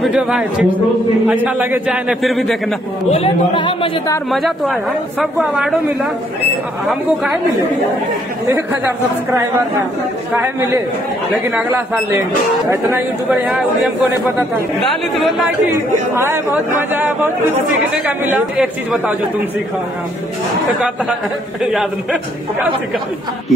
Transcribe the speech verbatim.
Video भाई अच्छा लगे चाहे ना फिर भी देखना। बोले तो रहा मजेदार, मजा तो आया, सबको अवार्डो मिला, हमको काहे मिले एक हजार सब्सक्राइबर था, काहे मिले, लेकिन अगला साल लेंगे। इतना यूट्यूबर यहाँ उदयम को नहीं पता था। डाली तो बोलना की आए, बहुत मजा आया, बहुत कुछ सीखने का मिला। एक चीज बताओ जो तुम सीखा, तो कहता याद नहीं क्या सीखा।